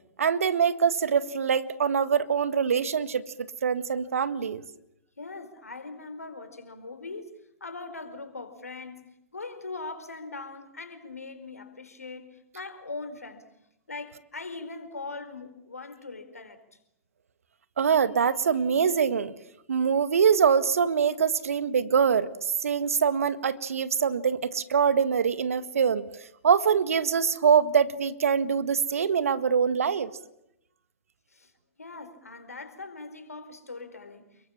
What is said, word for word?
and they make us reflect on our own relationships with friends and families. Yes, I remember watching a movies about a group of friends going through ups and downs, and it made me appreciate my own friends. Like I even called one to reconnect. Oh, that's amazing. Movies also make us dream bigger. Seeing someone achieve something extraordinary in a film often gives us hope that we can do the same in our own lives. Yes, and that's the magic of storytelling.